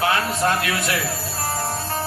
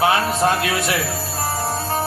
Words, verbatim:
પાંચ સાત દિવસે